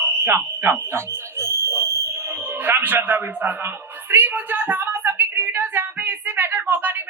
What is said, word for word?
Come, come, come. Come, Shraddha, we'll start. Shri मुझा धावा सबके क्रिएटर्स यहाँ पे, इससे बेटर मौका नहीं